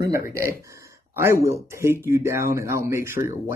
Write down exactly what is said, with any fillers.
room every day, I will take you down and I'll make sure your wife